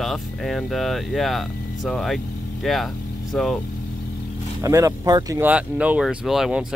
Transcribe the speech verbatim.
stuff, and uh, yeah, so I, yeah, so I'm in a parking lot in Nowheresville. I won't say